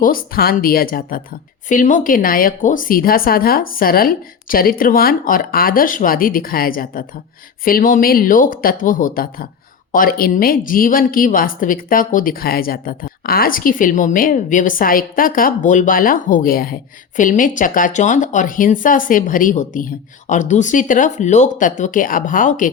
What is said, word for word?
को स्थान दिया जाता था। फिल्मों के नायक को सीधा साधा, सरल, चरित्रवान और आदर्शवादी दिखाया जाता था। फिल्मों में लोक तत्व होता था और इनमें जीवन की वास्तविकता को दिखाया जाता था। आज की फिल्मों में व्यावसायिकता का बोलबाला हो गया है। फिल्में चकाचौंध और हिंसा से भरी होती हैं और दूसरी तरफ लोक तत्व के अभाव के